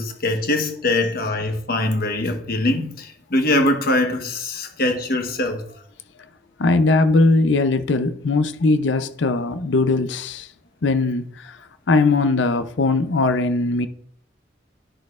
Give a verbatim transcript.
sketches that I find very appealing. Do you ever try to sketch yourself? I dabble a little, mostly just uh, doodles when I'm on the phone or in meet-